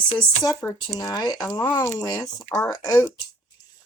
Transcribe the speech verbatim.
This is supper tonight, along with our oat